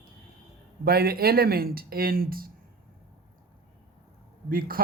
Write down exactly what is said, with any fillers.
by the element and become